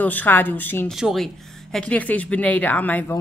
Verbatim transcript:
schaduw zien. Sorry, het licht is beneden aan mijn woning.